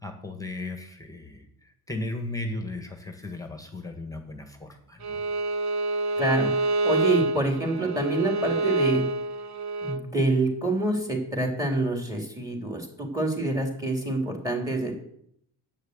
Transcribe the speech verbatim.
a poder eh, tener un medio de deshacerse de la basura de una buena forma, ¿no? Claro. Oye, y por ejemplo, también la parte de del cómo se tratan los residuos, ¿tú consideras que es importante?